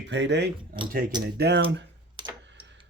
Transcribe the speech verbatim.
Payday, I'm taking it down.